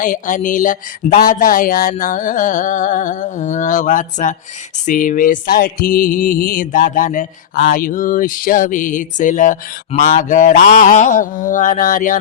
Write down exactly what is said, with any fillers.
अनिल दादा या नावाचा सेवेसाठी दादान आयुष्य वेचलं माग राहणाऱ्या